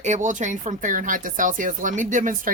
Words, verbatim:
It will change from Fahrenheit to Celsius. Let me demonstrate